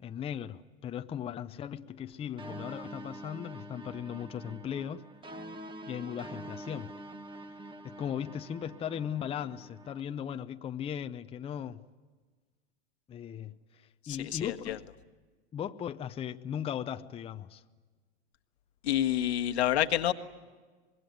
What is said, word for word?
en negro, pero es como balancear, viste, qué sirve, porque ahora que está pasando es que se están perdiendo muchos empleos y hay muy baja inflación. Es como, viste, siempre estar en un balance, estar viendo, bueno, qué conviene, qué no. Eh, y, Sí, y sí, vos, entiendo. vos po- hace, nunca votaste, digamos. Y la verdad que no,